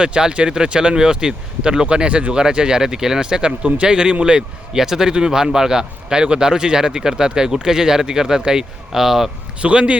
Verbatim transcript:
चाल चरित्र चलन व्यवस्थित तर लोकांनी अशा जुगाराच्या जाहिराती केल्या नसत्या. कारण तुमच्याही घरी मुलं आहेत याचं तरी तुम्ही भान बाळगा. काही लोक दारूची जाहिराती करतात, काही गुटख्याची जाहिराती करतात, काही सुगंधी